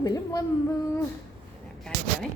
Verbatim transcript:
വെള്ളം വന്നു കാണിക്കാമേ.